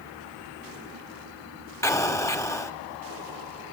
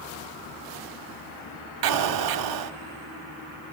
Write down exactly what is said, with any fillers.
(no speech)